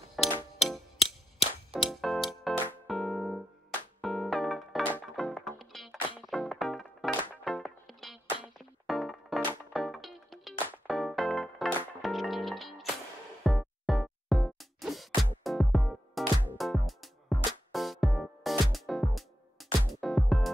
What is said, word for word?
(no speech)